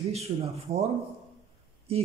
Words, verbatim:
sur la forme